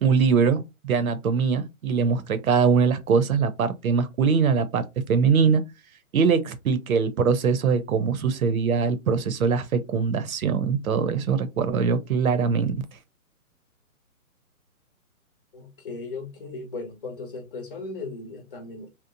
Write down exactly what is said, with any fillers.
un libro de anatomía y le mostré cada una de las cosas, la parte masculina, la parte femenina, y le expliqué el proceso de cómo sucedía el proceso de la fecundación, todo eso recuerdo yo claramente. Ok, ok. Bueno, con tus expresiones le diría también.